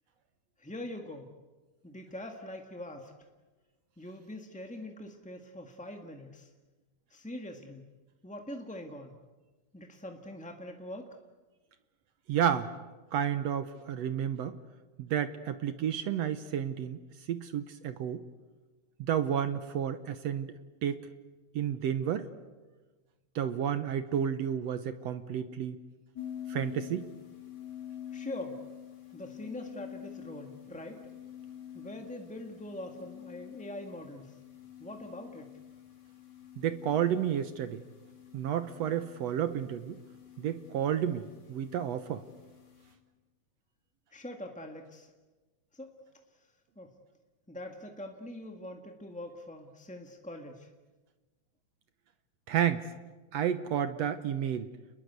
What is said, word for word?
Here you go. Decaf like you asked. You've been staring into space for five minutes. Seriously, what is going on? Did something happen at work? Yeah, kind of remember that application I sent in six weeks ago, the one for Ascent Tech in Denver, the one I told you was a completely fantasy. Sure, the senior strategist role, right? Where they build those awesome A I models. What about it? They called me yesterday, not for a follow up interview, they called me with an offer. Shut up, Alex. So, oh, that's the company you wanted to work for since college. Thanks, I got the email,